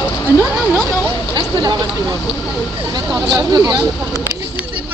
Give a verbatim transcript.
Non, non, non, non. Reste là. Attends, tu vas